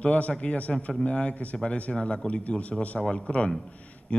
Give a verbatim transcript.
todas aquellas enfermedades que se parecen a la colitis ulcerosa o al Crohn.